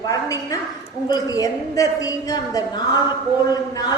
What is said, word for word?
வந்தீங்கன்னா உங்களுக்கு எந்த தீங்கும் அந்த நாள் கோள் நாள்